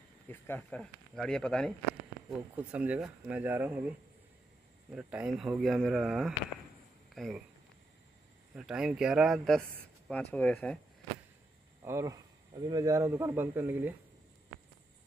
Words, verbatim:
किसका गाड़ी है पता नहीं, वो खुद समझेगा। मैं जा रहा हूँ अभी, मेरा टाइम हो गया, मेरा कहीं मेरा टाइम ग्यारह दस पाँच हो गए हैं और अभी मैं जा रहा हूँ दुकान बंद करने के लिए।